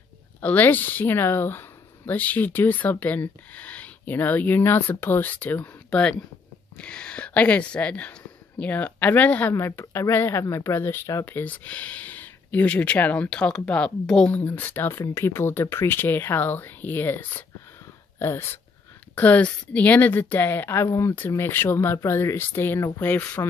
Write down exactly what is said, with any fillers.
Unless, you know, unless you do something, you know, you're not supposed to. But, like I said, you know, I'd rather have my, I'd rather have my brother start up his YouTube channel and talk about bowling and stuff, and people to appreciate how he is. Yes. Because at the end of the day, I want to make sure my brother is staying away from